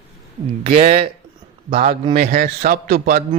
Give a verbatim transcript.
गे भाग में है सप्त पद्म